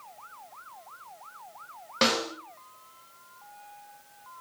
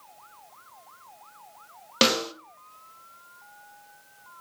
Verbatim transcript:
(no speech)